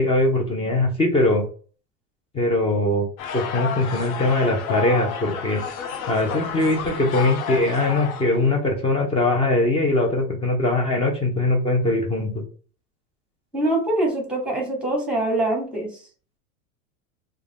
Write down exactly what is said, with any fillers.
hay oportunidades así, pero, pero pues cómo funciona el tema de las parejas, porque a veces yo he visto que ponen que, ah, no, que una persona trabaja de día y la otra persona trabaja de noche, entonces no pueden vivir juntos. No, porque eso toca, eso todo se habla antes.